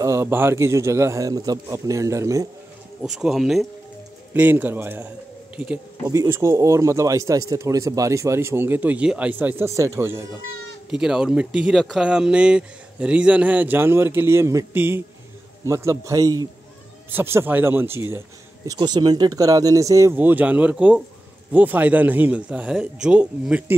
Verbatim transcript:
बाहर की जो जगह है मतलब अपने अंडर में उसको हमने प्लेन करवाया है, ठीक है। अभी उसको और मतलब आहिस्ता आहिस्ता थोड़े से बारिश वारिश होंगे तो ये आहिस्ता आहिस्ता सेट हो जाएगा, ठीक है ना। और मिट्टी ही रखा है हमने, रीज़न है जानवर के लिए मिट्टी मतलब भाई सबसे फ़ायदेमंद चीज़ है। इसको सीमेंटेड करा देने से वो जानवर को वो फ़ायदा नहीं मिलता है जो मिट्टी